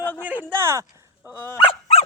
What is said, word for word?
Magmirinda. Oo.